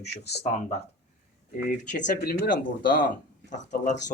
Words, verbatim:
standart. E, keçə bilmirəm buradan. Taxtalar